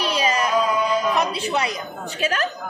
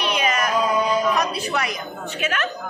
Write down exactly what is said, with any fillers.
فضي شويه مش كده؟